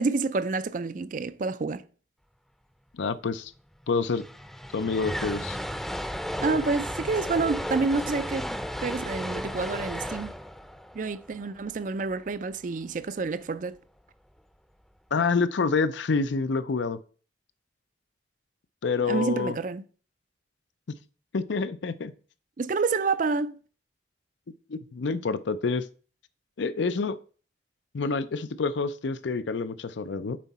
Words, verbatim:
Es difícil coordinarse con alguien que pueda jugar. Ah, pues puedo ser tu amigo de juegos. Ah, pues si quieres, bueno, también no sé qué juegas en el multijugador en Steam. Yo ahí tengo, nada más tengo el Marvel Rivals y si acaso el Left four Dead. Ah, Left four Dead, sí, sí, lo he jugado. A mí siempre me Pero... corren. Es que no me sé el mapa. No importa, tienes... e- Eso, bueno, a ese tipo de juegos tienes que dedicarle muchas horas, ¿no?